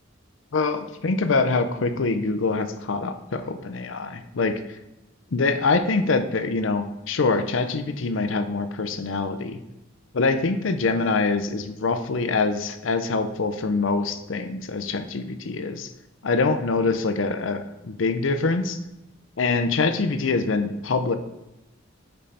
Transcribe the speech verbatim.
Well, think about how quickly Google has caught up to OpenAI. Like, they, I think that, the, you know, sure, ChatGPT might have more personality, but I think that Gemini is is roughly as as helpful for most things as ChatGPT is. I don't notice like a, a big difference. And ChatGPT has been public.